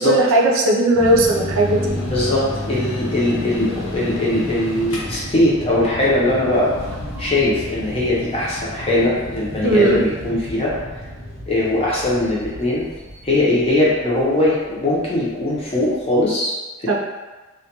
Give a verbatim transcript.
كل حاجه في سبيل انه يوصل للحاجه دي بالظبط. الستيت او الحاله اللي انا بقى شايف ان هي دي احسن حاله للبني ادم يكون فيها واحسن من الاثنين، هي ايه؟ هي ان هو ممكن يكون فوق خالص في